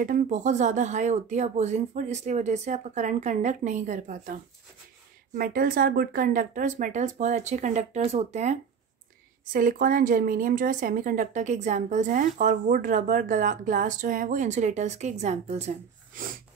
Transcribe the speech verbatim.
में बहुत ज़्यादा हाई होती है अपोजिंग फोर्स, इसलिए वजह से आपका करंट कंडक्ट नहीं कर पाता। Metals are good conductors, metals बहुत अच्छे कंडक्टर्स होते हैं। सिलिकॉन एंड जर्मेनियम जो है सेमीकंडक्टर के एग्जांपल्स हैं, और वुड, रबर, ग्लास जो है वो इंसुलेटर्स के एग्जांपल्स हैं।